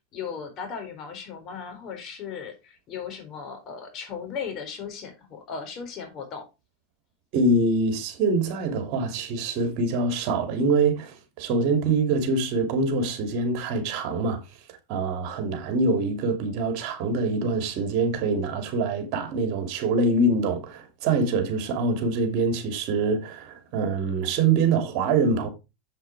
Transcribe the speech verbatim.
有打打羽毛球吗？或者是有什么呃球类的休闲活呃休闲活动？以现在的话其实比较少了，因为首先第一个就是工作时间太长嘛，呃，很难有一个比较长的一段时间可以拿出来打那种球类运动。再者就是澳洲这边其实，嗯，身边的华人朋